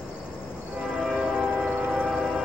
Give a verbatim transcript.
(no speech)